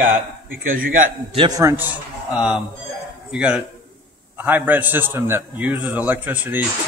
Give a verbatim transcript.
got, because you got different, um, you got a hybrid system that uses electricity